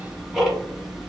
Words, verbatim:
(no speech)